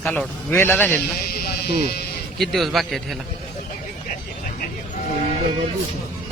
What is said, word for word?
कालवड वेळेला राहील ना. किती दिवस बाकी आहेत ह्याला?